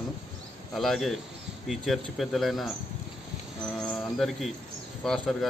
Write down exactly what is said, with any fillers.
అలాగే ఈ చర్చ్ పెద్దలైన అందరికీ పాస్టర్ గారు